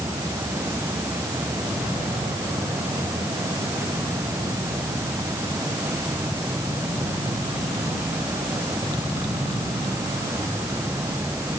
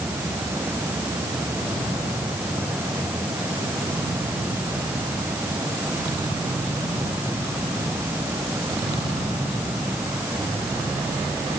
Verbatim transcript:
(no speech)